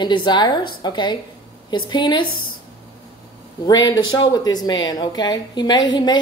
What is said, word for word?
and desires, okay? His penis ran the show with this man, okay? He may, he may